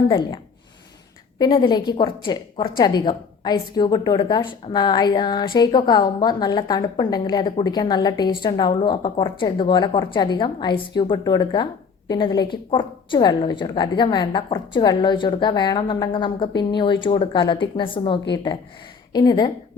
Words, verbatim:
എന്തല്ല. പിന്നെ ഇതിലേക്ക് കുറച്ച് കുറച്ചധികം ഐസ് ക്യൂബ് ഇട്ട് കൊടുക്കുക. ഷെയ്ക്കൊക്കെ ആകുമ്പോൾ നല്ല തണുപ്പുണ്ടെങ്കിൽ അത് കുടിക്കാൻ നല്ല ടേസ്റ്റ് ഉണ്ടാവുള്ളൂ. അപ്പോൾ കുറച്ച് ഇതുപോലെ കുറച്ചധികം ഐസ് ക്യൂബ് ഇട്ട് കൊടുക്കുക. പിന്നെ ഇതിലേക്ക് കുറച്ച് വെള്ളം ഒഴിച്ച് കൊടുക്കുക. അധികം വേണ്ട, കുറച്ച് വെള്ളം ഒഴിച്ച് കൊടുക്കുക. വേണമെന്നുണ്ടെങ്കിൽ നമുക്ക് പിന്നെ ഒഴിച്ച് കൊടുക്കാമല്ലോ തിക്നെസ് നോക്കിയിട്ട്. ഇനി ഇത്